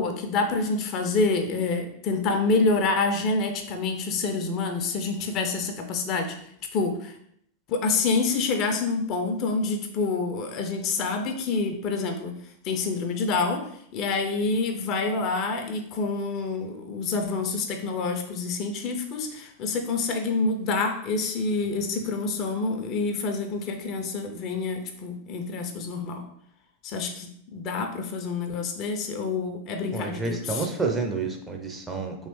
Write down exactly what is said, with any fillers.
que dá para a gente fazer, é, tentar melhorar geneticamente os seres humanos, se a gente tivesse essa capacidade? Tipo, a ciência chegasse num ponto onde, tipo, a gente sabe que, por exemplo, tem síndrome de Down, e aí vai lá e com os avanços tecnológicos e científicos, você consegue mudar esse, esse cromossomo e fazer com que a criança venha, tipo, entre aspas, normal. Você acha que dá para fazer um negócio desse ou é brincar Bom, de já Deus? Estamos fazendo isso com edição,